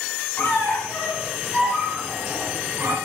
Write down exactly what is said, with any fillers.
(no speech)